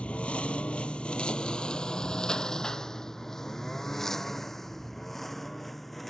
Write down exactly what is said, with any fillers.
(no speech)